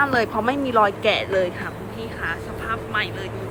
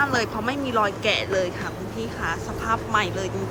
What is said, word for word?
เลยเพราะไม่มีรอยแกะเลยค่ะคุณพี่คะสภาพใหม่เลยจริง